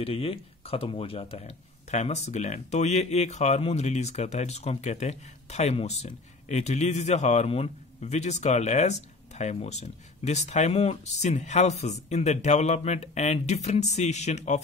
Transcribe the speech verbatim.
ये खत्म हो जाता है, थाइमस ग्लैंड। तो ये एक हार्मोन रिलीज करता है जिसको हम कहते हैं thymosin. It releases a hormone which is called as thymosin. This thymosin helps in the development and differentiation of